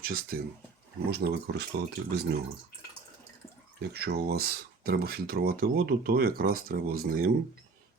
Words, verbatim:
частин. Можна використовувати без нього. Якщо у вас треба фільтрувати воду, то якраз треба з ним.